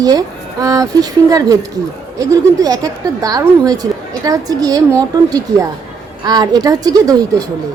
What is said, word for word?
গিয়ে fish finger ভেটকি, এগুলো কিন্তু এক একটা দারুণ হয়েছিল। এটা হচ্ছে গিয়ে মটন টিকিয়া, আর এটা হচ্ছে গিয়ে দই কেশলে।